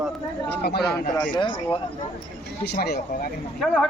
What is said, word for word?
Mas pagmaya na. Di siya mariya ko.